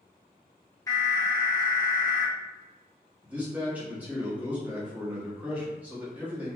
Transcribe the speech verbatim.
This batch of material goes back for another crushing, so that everything